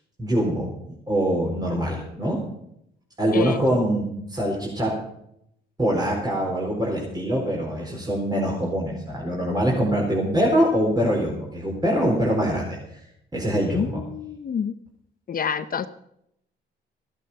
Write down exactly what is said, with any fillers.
jumbo o normal, ¿no? Algunos Eh, con salchicha polaca o algo por el estilo, pero esos son menos comunes. O sea, lo normal es comprarte un perro o un perro jumbo, que es un perro o un perro más grande. Ese es el jumbo. mm, ya, entonces